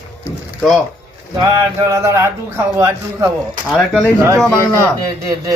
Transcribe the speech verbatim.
চ দাঁড়া দাঁড়া আটু খাবো আটু খাবো আর একটা লেগে বাংলা